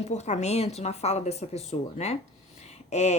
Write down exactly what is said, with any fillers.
comportamento, na fala dessa pessoa, né? É,